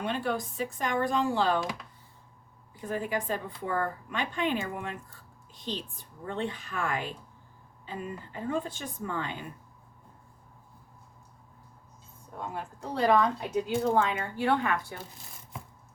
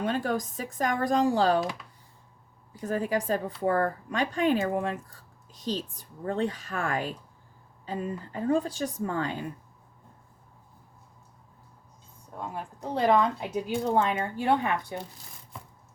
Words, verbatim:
I'm going to go six hours on low because I think I've said before, my Pioneer Woman heats really high, and I don't know if it's just mine. So I'm going to put the lid on. I did use a liner. You don't have to.